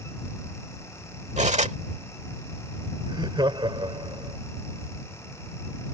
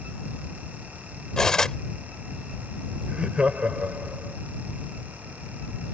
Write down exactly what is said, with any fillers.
Ha ha ha.